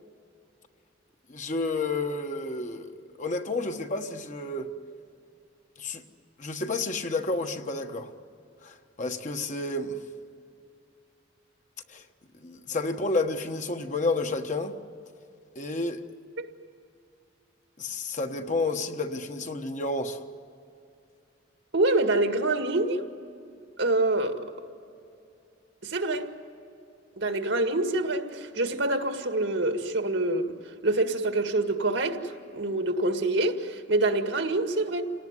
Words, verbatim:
Je... Honnêtement, je sais pas si je... je... je sais pas si je suis d'accord ou je suis pas d'accord. Parce que c'est... Ça dépend de la définition du bonheur de chacun et ça dépend aussi de la définition de l'ignorance. Oui, mais dans les grandes lignes, euh, c'est vrai. Dans les grandes lignes, c'est vrai. Je ne suis pas d'accord sur le, sur le, le fait que ce soit quelque chose de correct ou de conseillé, mais dans les grandes lignes, c'est vrai.